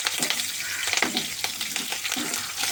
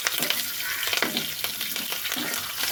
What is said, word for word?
(no speech)